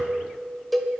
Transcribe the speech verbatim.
(no speech)